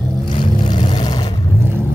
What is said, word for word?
(no speech)